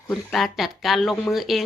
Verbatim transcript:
คุณตาจัดการลงมือเอง